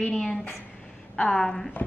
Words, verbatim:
ingredients. Um,